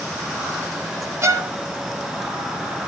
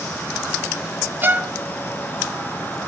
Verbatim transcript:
(no speech)